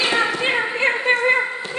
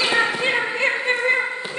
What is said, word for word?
Here, here, here, here, here.